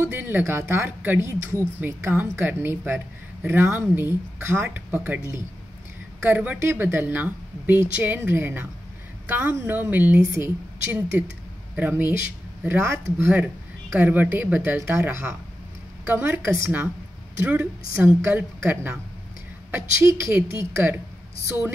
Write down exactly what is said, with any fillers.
दो दिन लगातार कड़ी धूप में काम करने पर राम ने खाट पकड़ ली। करवटें बदलना, बेचैन रहना, काम न मिलने से चिंतित रमेश रात भर करवटें बदलता रहा। कमर कसना, दृढ़ संकल्प करना, अच्छी खेती कर सोने